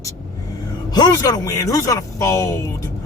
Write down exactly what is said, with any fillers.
Who's gonna win? Who's gonna fold?